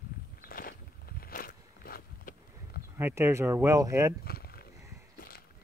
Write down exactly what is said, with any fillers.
Right there's our wellhead.